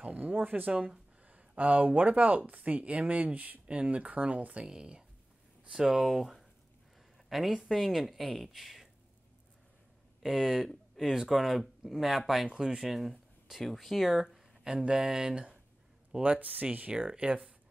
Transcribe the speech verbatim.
homomorphism. Uh, what about the image in the kernel thingy? So anything in H it is going to map by inclusion to here, and then let's see here. If